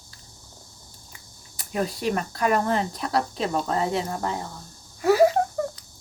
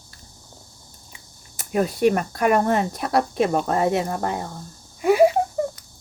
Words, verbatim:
역시 마카롱은 차갑게 먹어야 되나 봐요.